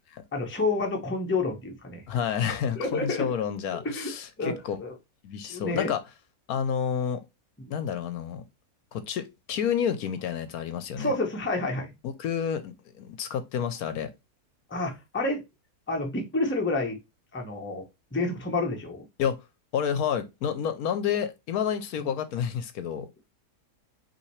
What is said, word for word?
あの、昭和の根性論っていうんですかね。はい。根性論じゃ結構厳しそう。なんね、か、あのーなんだろう、あのーこう、ちゅ吸入器みたいなやつありますよね。そうです。はいはいはい。僕、使ってました、あれ。あ、あれ、あの、びっくりするぐらい、あの、喘息止まるでしょ？いや、あれ、はい。な、な、なんで、未だにちょっとよくわかってないんですけど、